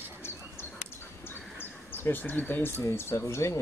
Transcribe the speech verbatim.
Конечно, какие-то таинственные сооружения.